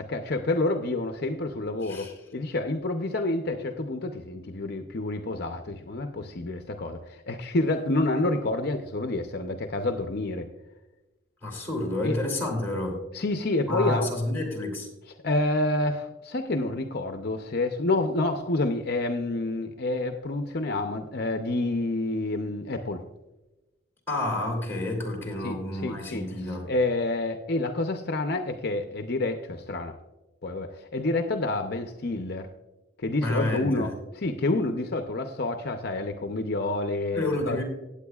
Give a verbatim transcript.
cioè per loro vivono sempre sul lavoro. E diceva, improvvisamente a un certo punto ti senti più, più riposato, dici, ma non è possibile sta cosa? È che in realtà non hanno ricordi anche solo di essere andati a casa a dormire. Assurdo, è E, interessante però. sì, sì, e poi Ma sta ha... su Netflix? eh, sai che non ricordo se... è su- No, no, scusami, è, mm, è produzione Ama- eh, di mm, Apple. Ah, ok, ecco perché non l'ho Sì, sì, mai sì. sentita. Eh, e la cosa strana è che è diretta, cioè strana, poi vabbè, è diretta da Ben Stiller, che di solito Veramente. uno, sì, che uno di solito lo associa, sai, alle commediole, È alle uno dei miei cose.